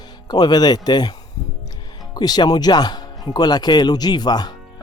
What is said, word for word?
Come vedete, qui siamo già in quella che è l'ogiva